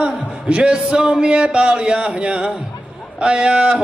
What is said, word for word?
že som jebal jahňa a ja